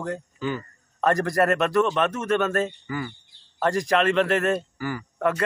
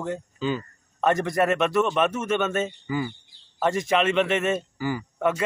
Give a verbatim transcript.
गए। अज बेचारे बदू बादू दे बंदे अज चाली बंदे दे अगे